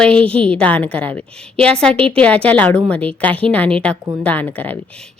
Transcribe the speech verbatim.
रुपयेही दान करावे. यासाठी तिळाच्या लाडूमध्ये काही नाणी टाकून दान करावे.